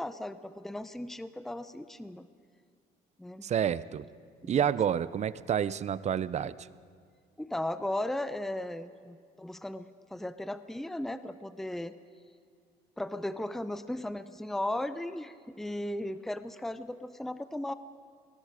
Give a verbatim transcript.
sabe? Para poder não sentir o que eu estava sentindo, né? Certo. E agora, como é que tá isso na atualidade? Então, agora estou buscando fazer a terapia, né, para poder para poder colocar meus pensamentos em ordem e quero buscar ajuda profissional para tomar